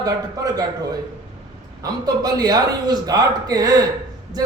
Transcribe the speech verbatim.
घट पर घट होए। हम तो बलिहारी उस घाट के हैं